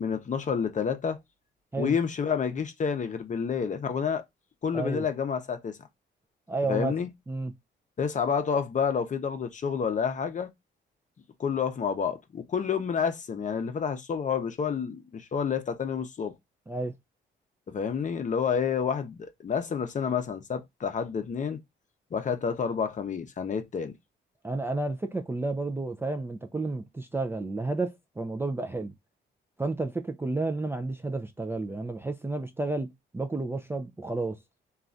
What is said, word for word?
من اتناشر ل تلاتة، حلو. ويمشي بقى ما يجيش تاني غير بالليل. احنا كنا كل بالليل ايوه، يا جماعه الساعه تسعة. ايوه مثلا. فاهمني؟ امم. تسعة بقى تقف بقى لو في ضغطة شغل ولا اي حاجه، كله يقف مع بعض. وكل يوم بنقسم، يعني اللي فتح الصبح هو مش هو ال- مش هو اللي يفتح تاني يوم الصبح. ايوه. أنت فاهمني؟ اللي هو ايه، واحد نقسم نفسنا مثلا سبت حد اتنين، وبعد كده تلاتة أربعة خميس هنعيد تاني. انا انا الفكره كلها برضو فاهم، انت كل ما بتشتغل لهدف فالموضوع بيبقى حلو. فانت الفكره كلها ان انا ما عنديش هدف اشتغله، يعني انا بحس ان انا بشتغل باكل وبشرب وخلاص.